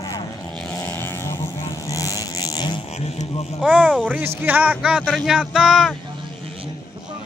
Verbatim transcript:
Oh, Rizky Haka ternyata